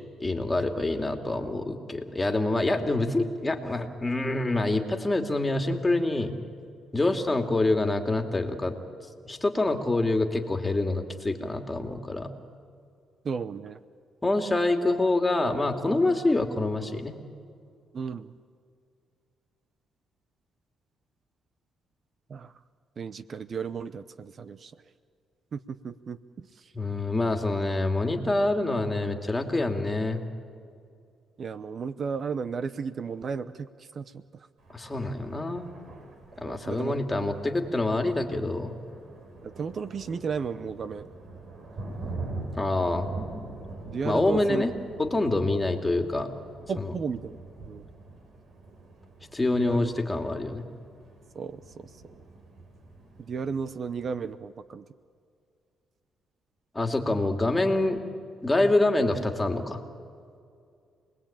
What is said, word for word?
いいのがあればいいなとは思うけど、いやでもまあいやでも別にいやまあうーんまあ一発目宇都宮はシンプルに上司との交流がなくなったりとか人との交流が結構減るのがきついかなとは思うから、そうね。本社行く方がまあ好ましいは好ましいね。うん。ああ普通に実家でデュアルモニター使って作業したい。うん、まあそのねモニターあるのはねめっちゃ楽やんね。いやもうモニターあるのに慣れすぎてもうないのが結構きつかっちゃった。あそうなんよな。まあサブモニター持ってくってのはありだけど、手元の ピーシー 見てないもんもう画面。ああまあおおむねねほとんど見ないというかほぼ見てる、うん、必要に応じて感はあるよね。そうそうそう。デュアルのそのに画面の方ばっか見てる。あそっかもう画面外部画面がふたつあるのか。